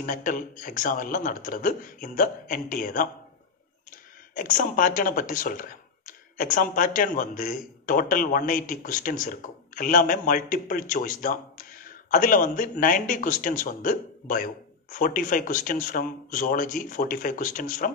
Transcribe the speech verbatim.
நெட்டல் exam எல்லாம் நடத்துறது இந்த என்டிஏ தான். எக்ஸாம் பேட்டர்னை பற்றி சொல்கிறேன். எக்ஸாம் பேட்டர்ன் வந்து டோட்டல் ஒன் எயிட்டி கொஸ்டின்ஸ் இருக்கும். எல்லாமே மல்டிபிள் சாய்ஸ் தான். அதில் வந்து நைன்டி கொஸ்டின்ஸ் வந்து bio, forty-five questions from zoology, forty-five questions from